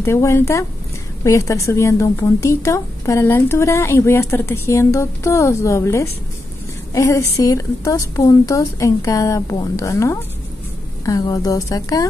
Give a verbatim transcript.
De vuelta voy a estar subiendo un puntito para la altura y voy a estar tejiendo todos dobles, es decir, dos puntos en cada punto, ¿no? Hago dos acá